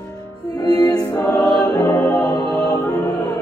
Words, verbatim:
He's the Lord.